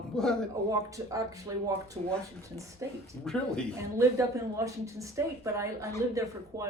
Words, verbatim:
What? I walked to, actually walked to Washington State. Really? And lived up in Washington State, but I, I lived there for quite